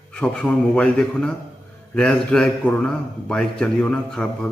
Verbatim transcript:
সবসময় মোবাইল দেখো না, র্যাশ ড্রাইভ করো না, বাইক চালিও না খারাপভাবে।